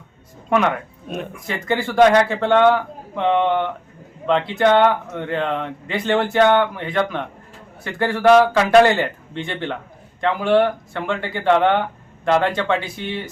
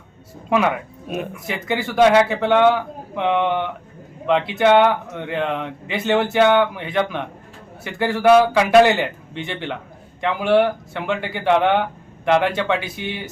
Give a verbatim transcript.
होणार आहे. शेतकरी सुद्धा ह्या खेपेला बाकीच्या देश लेवलच्या ह्याच्यातनं शेतकरी सुद्धा कंटाळलेले आहेत बीजेपीला. त्यामुळं शंभर टक्के दादा दादांच्या पाठीशी